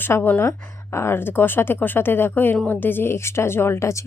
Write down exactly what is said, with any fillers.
কষাবো না। আর কষাতে কষাতে দেখো এর মধ্যে যে এক্সট্রা জলটা ছিল